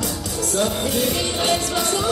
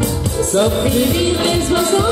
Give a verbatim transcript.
Something in this was